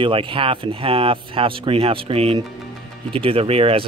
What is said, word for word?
do like half and half, half screen, half screen. You could do the rear as a